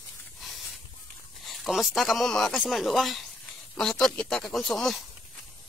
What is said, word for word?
Kumusta kamo mga kasimanluwa? Mahatod kita kakonsumo.